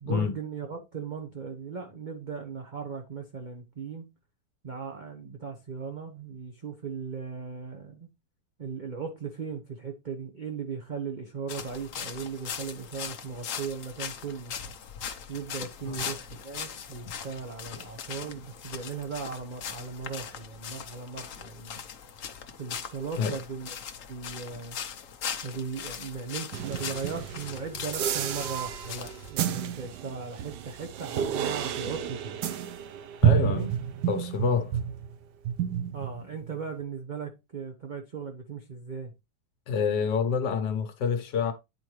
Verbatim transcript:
برج امم إنه يغطي المنطقة دي، لا نبدأ نحرك مثلا تيم مع بتاع صيانة يشوف ال- ال- العطل فين في الحتة دي، ايه اللي بيخلي الإشارة ضعيفة او ايه اللي بيخلي الإشارة مش مغطية المكان كله. يبدأ التيم يروح هناك ويشتغل على الأعطال، بس بيعملها بقى على مر- على مراحل، يعني ما- على مرحلة يعني. في الاتصالات ما بي بي- ما بي- ما بيعملش ما بيغيرش المعدة نفسها مرة واحدة، لا يعني يبدأ يشتغل على حتة حتة حتى يعرف العطل فين. ايوه، فاهمني؟ توصيلات. اه انت بقى بالنسبة لك آه، طبيعة شغلك بتمشي ازاي؟ أه والله لا، انا مختلف شويه